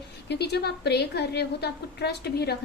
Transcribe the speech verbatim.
क्योंकि जब आप प्रे कर रहे हो तो आपको ट्रस्ट भी रखना